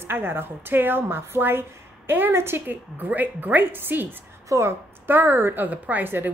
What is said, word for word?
I got a hotel, my flight, and a ticket, great, great seats for a third of the price that it